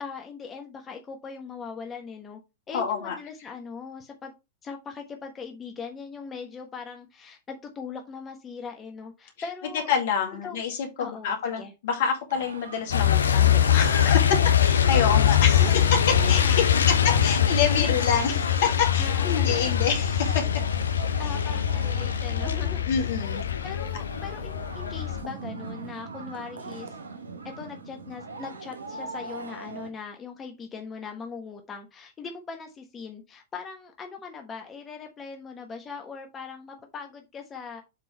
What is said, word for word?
Ah, in the end baka ikaw pa yung mawawalan, eh, 'no? Ayan Oo yung nga. madalas sa ano, sa pag sa pakikipagkaibigan, yan yung medyo parang nagtutulak na masira, eh, 'no? Uy, Pero teka lang, ikaw naisip ko baka oo, ako lang sige. baka ako pala yung madalas mangutang, 'di ba? Ay, oo nga. Hindi, biro lang. Hindi, hindi. Ah, parang na-relate ka 'no? Mm. Pero pero in in case ba gano'n na kunwari is eto nag-chat na nag-chat siya sa'yo na ano, na yung kaibigan mo na mangungutang, hindi mo pa nasi-seen, parang ano ka na ba, ire-replyan mo na ba siya or parang mapapagod ka sa